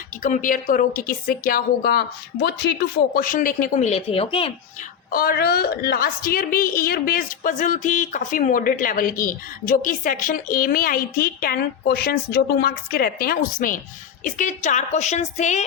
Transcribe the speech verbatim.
कि कंपेयर करो कि किससे क्या होगा, वो थ्री टू फोर क्वेश्चन देखने को मिले थे। ओके, और लास्ट ईयर भी ईयर बेस्ड पजल थी काफ़ी मॉडरेट लेवल की, जो कि सेक्शन ए में आई थी, टेन क्वेश्चंस जो टू मार्क्स के रहते हैं उसमें। इसके चार क्वेश्चंस थे